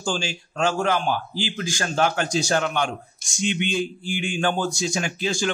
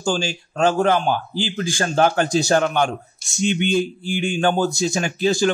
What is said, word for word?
తోనే రఘురామ ఈ పిటిషన్ దాఖలు చేశారన్నారు. సిబిఐ ఈడీ నమోదు చేసిన కేసుల